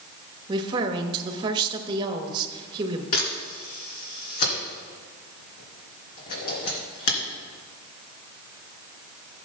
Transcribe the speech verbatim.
Referring to the first of the Odes, he re-